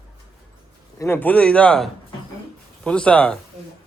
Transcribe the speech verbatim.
என்ன புது இதா புதுசா